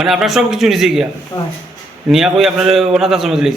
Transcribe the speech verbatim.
মানে আপনার সব কিছু নিচে গিয়া নিয়া কই আপনার অনাথ আশ্রমে দিলে